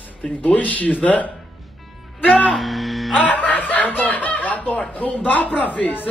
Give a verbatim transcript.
Tem dois x, né? Ah! Ah! Essa é a torta, é a torta. Não dá pra ver.